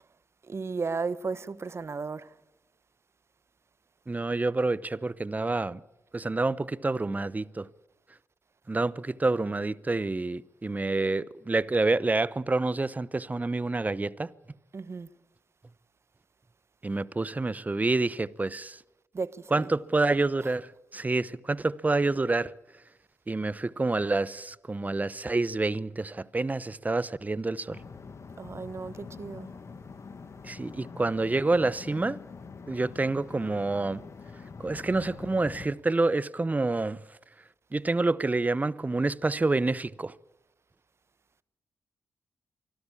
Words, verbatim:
y ahí fue súper sanador. No, yo aproveché porque andaba, pues andaba un poquito abrumadito. Andaba un poquito abrumadito y, y me le, le había, le había comprado unos días antes a un amigo una galleta. Uh-huh. Y me puse, me subí y dije, pues, de aquí ¿cuánto pueda yo durar? Sí, sí, ¿cuánto pueda yo durar? Y me fui como a las, como a las seis veinte, o sea, apenas estaba saliendo el sol. Ay, no, qué chido. Sí, y cuando llego a la cima, yo tengo como, es que no sé cómo decírtelo, es como, yo tengo lo que le llaman como un espacio benéfico.